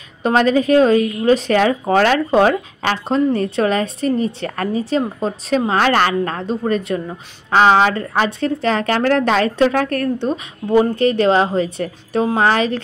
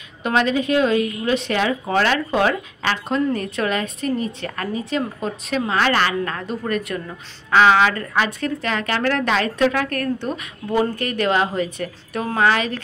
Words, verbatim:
তোমাদেরকে ওইগুলো শেয়ার করার পর এখন চলে আসছি নিচে, আর নিচে করছে মা রান্না দুপুরের জন্য। আর আজকের ক্যামেরার দায়িত্বটা কিন্তু বোনকেই দেওয়া হয়েছে। তো মা এদিকে